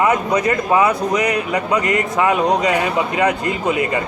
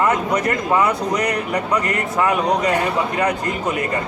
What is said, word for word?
आज budget pass हुए लगभग एक साल हो गए हैं बखिरा झील को लेकर।